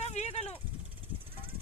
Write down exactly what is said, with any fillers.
వీగలు